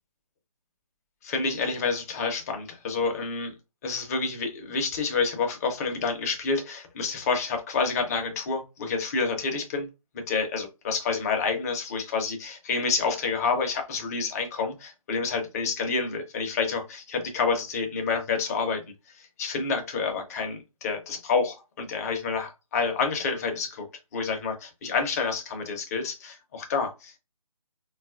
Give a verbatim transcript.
Finde ich ehrlicherweise total spannend. Also, ähm, es ist wirklich wi wichtig, weil ich habe auch oft mit dem Gedanken gespielt. Du musst dir vorstellen, ich habe quasi gerade 'ne Agentur, wo ich als Freelancer tätig bin, mit der also, das quasi mein eigenes, wo ich quasi regelmäßig Aufträge habe. Ich habe 'n solides Einkommen. Problem ist halt, wenn ich skalieren will, wenn ich vielleicht auch ich habe die Kapazität, nebenbei noch mehr zu arbeiten. Ich finde aktuell aber keinen, der das braucht. Und da habe ich mal nach all Angestelltenverhältnissen geguckt, wo ich, sage ich mal, mich anstellen lassen kann mit den Skills. Auch da